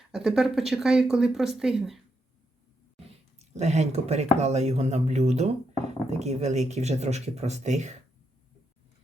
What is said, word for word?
А тепер почекаю, коли простигне. Легенько переклала його на блюдо. Такий великий вже трошки простиг.